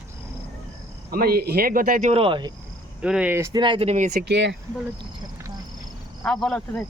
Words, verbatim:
ಅಮ್ಮ ಹೇಗೆ ಗೊತ್ತಾಯ್ತು ಇವರು ಇವರು ಎಷ್ಟು ದಿನ ಆಯ್ತು ನಿಮಗೆ ಸಿಕ್ಕಿ?